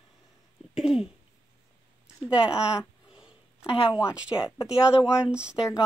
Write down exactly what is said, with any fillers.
that uh, I haven't watched yet. But the other ones, they're gone.